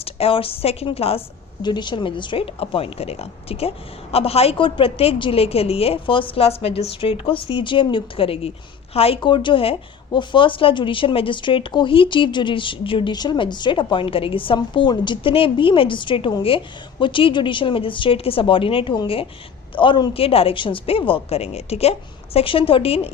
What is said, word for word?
और second class judicial magistrate appoint करेगा। ठीक है, अब हाई कोर्ट प्रत्येक जिले के लिए फर्स्ट क्लास मजिस्ट्रेट को सीजेएम नियुक्त करेगी। हाई कोर्ट जो है वो फर्स्ट क्लास जुडिशियल मजिस्ट्रेट को ही चीफ जुडिशियल मजिस्ट्रेट अपॉइंट करेगी। संपूर्ण जितने भी मजिस्ट्रेट होंगे वो चीफ जुडिशियल मजिस्ट्रेट के सबऑर्डिनेट होंगे और उनके डायरेक्शंस पे वर्क करेंगे। ठीक है, सेक्शन थर्टीन